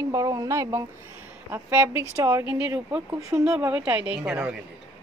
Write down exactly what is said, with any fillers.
বড় ওড়না এবং ফ্যাব্রিক্সটা অর্গানডির উপর খুব সুন্দরভাবে টাই ডাই করা।